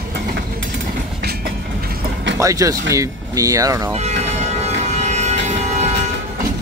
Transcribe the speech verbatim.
Might just me, me, I don't know.